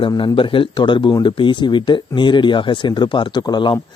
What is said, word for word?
நண்பர்கள் தொடர்பு கொண்டு பேசிவிட்டு நேரடியாக சென்று பார்த்து கொள்ளலாம்.